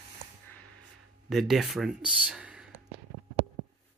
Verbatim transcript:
the difference.